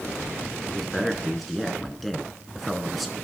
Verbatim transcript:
It was better because, yeah, it went dead. I fell over the